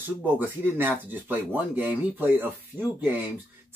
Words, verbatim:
Super Bowl because he didn't have to just play one game. He played a few games